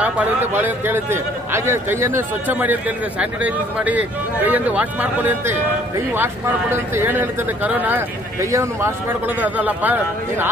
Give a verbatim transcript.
ಕಾಪಾಡಲಿ ಬಹಳ ಅಂತ ಹೇಳುತ್ತೆ. ಹಾಗೆ ಕೈಯನ್ನು ಸ್ವಚ್ಛ ಮಾಡಿ ಅಂತ ಹೇಳಿದ್ರೆ ಸ್ಯಾನಿಟೈಸ್ ಮಾಡಿ ಕೈಯನ್ನು ವಾಶ್ ಮಾಡ್ಕೊಳ್ಳಿ ಅಂತೆ. ಕೈ ವಾಶ್ ಮಾಡ್ಕೊಳ್ಳಿ ಅಂತ ಏನು ಹೇಳ್ತದೆ ಕರೋನಾ. ಕೈಯನ್ನು ವಾಶ್ ಮಾಡ್ಕೊಳ್ಳೋದು ಅದಲ್ಲಪ್ಪ.